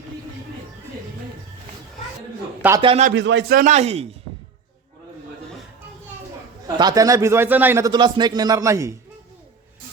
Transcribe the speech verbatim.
तात्यांना भिजवायचं नाही, तात्यांना भिजवायचं नाही ना तर तुला स्नेक नेणार नाही.